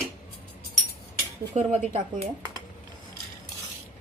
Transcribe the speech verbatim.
कुकरमध्ये टाकूया.